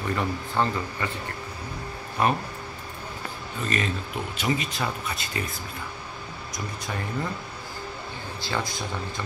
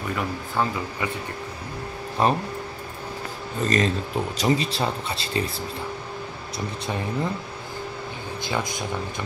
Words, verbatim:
뭐 이런 사항들을 알 수 있게끔. 다음 여기에는 또 전기차도 같이 되어 있습니다. 전기차에는 지하 주차장에